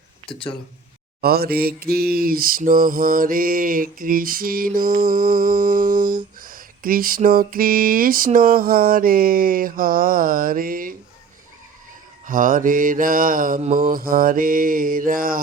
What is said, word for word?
তো চলো। হরে কৃষ্ণ হরে কৃষ্ণ কৃষ্ণ কৃষ্ণ হরে হরে হরে রাম হরে রাম